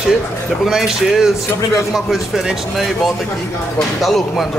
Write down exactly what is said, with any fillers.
Depois que nós encher, se tiver alguma coisa diferente, nós volta aqui. Tá louco, mano.